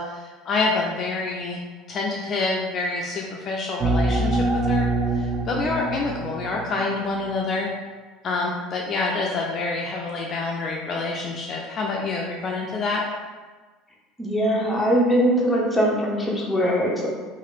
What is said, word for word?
I have a very tentative, very superficial relationship with her, but we are amicable, we are kind to one another. Um, but yeah, it is a very heavily boundaried relationship. How about you? Have you run into that? Yeah, I've been into, like, some friendships where it's